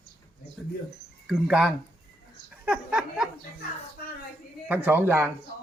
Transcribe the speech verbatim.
กึ่งกลางทั้งสองอย่าง